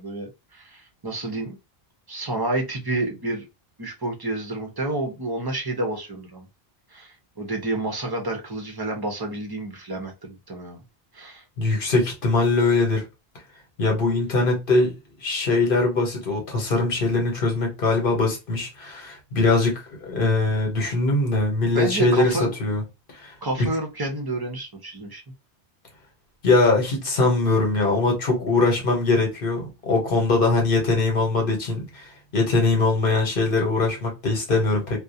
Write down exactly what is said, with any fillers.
Böyle nasıl diyeyim sanayi tipi bir üç boyutlu yazıdır muhtemelen. O, onunla şeyi de basıyordur ama. O dediği masa kadar kılıcı falan basabildiğim bir filamenttir muhtemelen. Yüksek ihtimalle öyledir. Ya bu internette şeyler basit. O tasarım şeylerini çözmek galiba basitmiş. Birazcık eee, düşündüm de millet Bence şeyleri kafa satıyor. kafa Üç, yorup kendin de öğrenirsin o çizim işini. ya hiç sanmıyorum ya. Ona çok uğraşmam gerekiyor. O konuda da hani yeteneğim olmadığı için yeteneğim olmayan şeylere uğraşmak da istemiyorum pek.